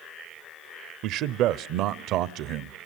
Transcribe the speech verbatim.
We should best not talk to him.